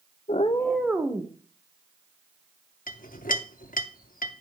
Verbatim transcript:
(no speech)